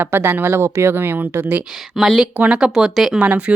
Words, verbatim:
తప్ప దానివల్ల ఉపయోగం ఏముంటుంది? మళ్ళీ కొనకపోతే మనం ఫ్యూ